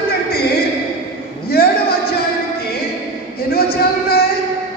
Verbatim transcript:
ఏడవ అధ్యాయానికి ఎన్ని వచనాలు ఉన్నాయి?